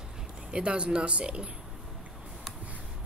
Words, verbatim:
It does nothing.